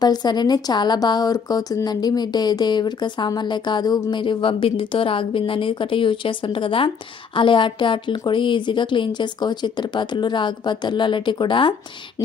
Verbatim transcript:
కంపల్సరీనే చాలా బాగా వర్క్ అవుతుందండి. మీరు దే దేవుడికి సామాన్లే కాదు, మీరు బిందెతో రాగి బిందె అనేది కూడా యూజ్ చేస్తుంటారు కదా, అలాంటి వాటిని కూడా ఈజీగా క్లీన్ చేసుకోవచ్చు. ఇత్తడి పాత్రలు, రాగి పాత్రలు అలాంటివి కూడా